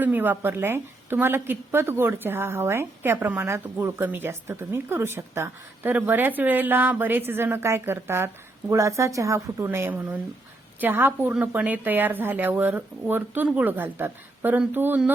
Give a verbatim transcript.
मी वापरलाय. तुम्हाला कितपत गोड चहा हवाय त्या प्रमाणात गुळ कमी जास्त तुम्ही करू शकता. तर बऱ्याच वेळेला बरेच जण काय करतात, गुळाचा चहा फुटू नये म्हणून चहा पूर्णपणे तयार झाल्यावर वरतून गुळ घालतात, परंतु न